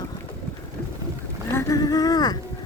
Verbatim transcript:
อ่า